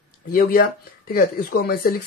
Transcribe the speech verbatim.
ये हो गया, ठीक है। तो इसको हम ऐसे लिख